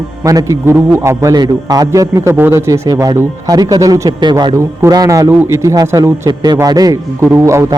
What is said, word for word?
మనకి గురువు అవ్వలేడు. ఆధ్యాత్మిక బోధ చేసేవాడు, హరికథలు చెప్పేవాడు, పురాణాలు ఇతిహాసాలు చెప్పేవాడే గురువు అవుతాడు.